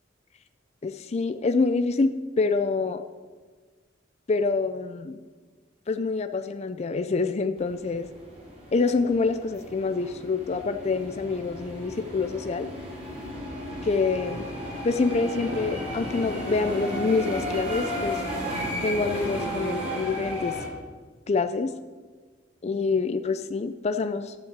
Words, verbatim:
Sí, es muy difícil, pero, pero, mm, pues muy apasionante a veces. Entonces, esas son como las cosas que más disfruto, aparte de mis amigos y mi círculo social, que pues siempre, siempre, aunque no veamos las mismas clases, pues tengo amigos con- en diferentes clases y, y pues sí, pasamos